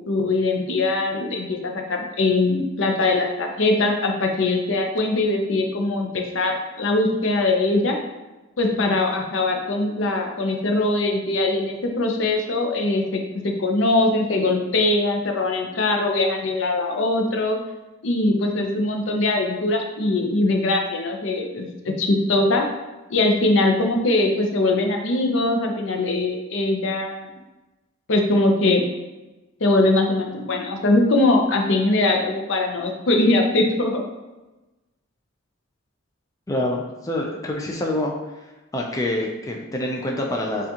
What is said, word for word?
tu identidad, le empieza a sacar en plata de las tarjetas hasta que él se da cuenta y decide cómo empezar la búsqueda de ella, pues para acabar con la con ese robo de identidad. Y en ese proceso eh, se, se conocen, se golpean, se roban el carro, viajan de un lado a otro y pues es un montón de aventuras y, y de gracia, ¿no? Que es, es chistosa y al final como que pues se vuelven amigos, al final eh, ella pues como que se vuelve más o menos buena. O sea, es como así en general, como para no spoilearte todo. Claro, o sea, creo que sí es algo a que, que tener en cuenta para las